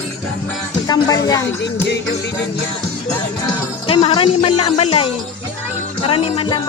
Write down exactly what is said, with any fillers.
Tambal yan. Kay maharani man lang ang balay. Marani man lang